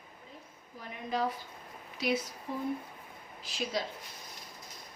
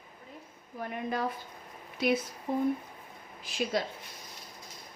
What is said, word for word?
one and a half teaspoon sugar.